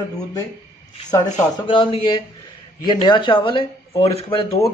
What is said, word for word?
दूध में साढ़े सात सौ ग्राम लिए। ये नया चावल है और इसको मैंने दो